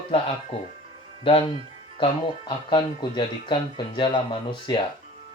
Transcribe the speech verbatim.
Ikutlah aku, dan kamu akan kujadikan penjala manusia.